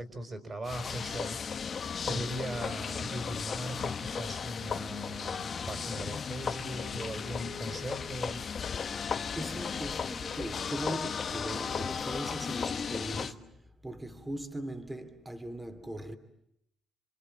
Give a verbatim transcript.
aspectos de trabajo, que debería ayudar más, quizás una página de Facebook o algún concepto. Es que lo diferencias en esos términos, porque justamente hay una corriente